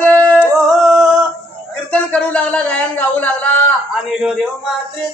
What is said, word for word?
कीर्तन करू लागला, गायन गाऊ लागला आणि देव मात्र